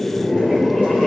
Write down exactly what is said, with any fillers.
(no speech)